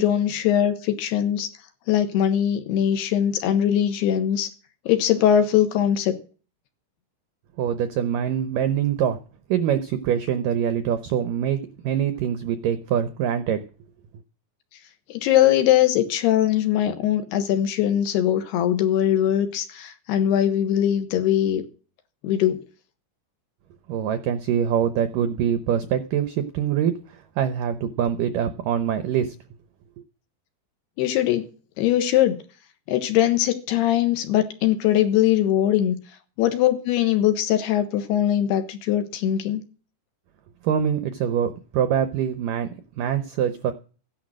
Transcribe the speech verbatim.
don't share fictions like money, nations, and religions. It's a powerful concept. Oh, that's a mind bending thought. It makes you question the reality of so ma- many things we take for granted. It really does. It challenged my own assumptions about how the world works and why we believe the way we do. Oh, I can see how that would be perspective shifting read. I'll have to bump it up on my list. You should. You should. It's dense at times, but incredibly rewarding. What about you? Any books that have profoundly impacted your thinking? For me, it's a wo- probably man man's search for